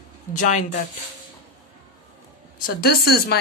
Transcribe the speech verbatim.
join that. So this is my